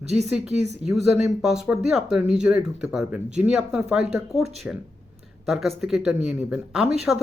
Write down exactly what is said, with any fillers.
GC keys user name password দিয়ে আপনারা নিজেরাই ঢুকতে পারবেন। যিনি আপনার ফাইলটা করছেন তার কাছ থেকে এটা নিয়ে নেবেন। আমি সাধারণত